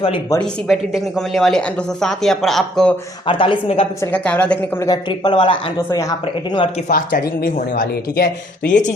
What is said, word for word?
वाली बड़ी सी बैटरी देखने को मिलने वाली है। एंड दोस्तों साथ ही यहाँ पर आपको अड़तालीस मेगापिक्सल का कैमरा देखने को मिलेगा ट्रिपल वाला। एंड दोस्तों यहाँ पर एटीन वाट की फास्ट चार्जिंग भी होने वाली है। ठीक है, तो ये चीज